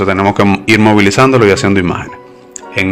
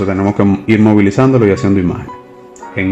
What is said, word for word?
Tenemos que ir movilizándolo y haciendo imágenes.